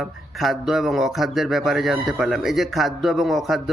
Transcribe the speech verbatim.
খাদ্য এবং অখাদ্যের ব্যাপারে জানতে পারলাম। এই যে খাদ্য এবং অখাদ্য